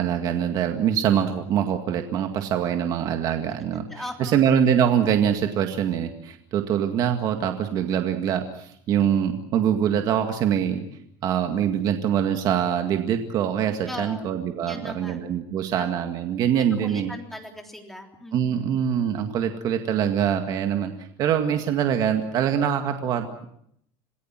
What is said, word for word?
Alaga na dahil minsan maku makukulit, mga pasaway na mga alaga 'no. Kasi Oo. meron din akong ganyan sitwasyon, eh, tutulog na ako tapos bigla-bigla yung magugulat ako kasi may, ah, may biglang tumalon sa dibdib ko o kaya sa tiyan Oo, ko 'di ba, yun na parang nga. gano'n yung pusa namin, ganyan din, eh. Nakukulitan talaga sila, mm. Mm, ang kulit-kulit talaga kaya naman pero minsan talaga talagang nakakatuwa